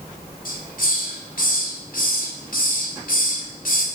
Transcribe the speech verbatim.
(no speech)